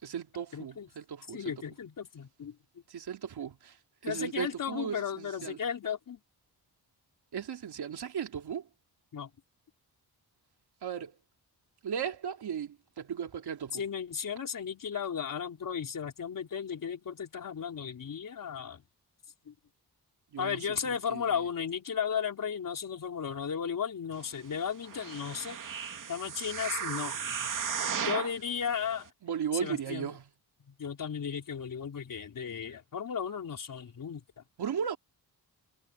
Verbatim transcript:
Es el Creo tofu, que es el tofu, es sí, el yo creo que tofu. el tofu. Sí, es el tofu. No sé El, qué es el el tofu, tofu es pero, pero sé qué es esencial. el tofu. Es esencial. ¿No sabes qué es el tofu? No. A ver, lee esta y te explico después qué es el tofu. Si mencionas a Niki Lauda, Alan Pro y Sebastián Vettel, ¿de qué deporte estás hablando hoy día? A Yo ver, no yo sé sé de por Fórmula qué. uno y Niki Lauda, Alan Pro no son de Fórmula uno. De voleibol, no sé. De badminton, no sé. Damas chinas, no. Yo diría Voleibol diría yo. Sebastián. Yo también diría que voleibol porque de Fórmula uno no son nunca. Fórmula